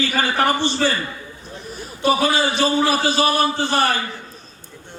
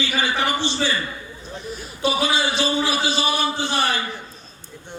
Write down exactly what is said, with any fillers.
এখানে তারা বুঝবেন। তখন যমুনাতে জল আনতে যায়,